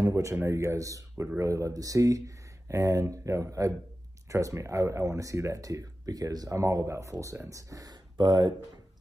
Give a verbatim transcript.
which I know you guys would really love to see. And, you know, I trust me, I, I want to see that too, because I'm all about full sends. But